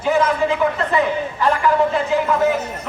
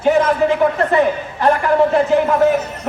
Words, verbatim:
যে রাজনীতি করতেছে এলাকার মধ্যে যেইভাবে